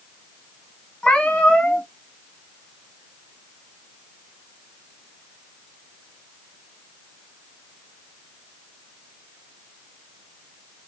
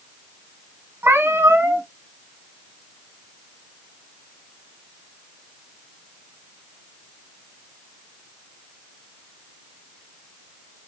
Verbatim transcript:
(no speech)